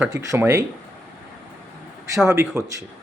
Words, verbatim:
সঠিক সময়েই স্বাভাবিক হচ্ছে।